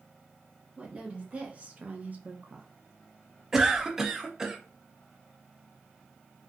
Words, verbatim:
What note is this? Drawing his bow cloth.